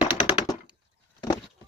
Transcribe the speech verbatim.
(no speech)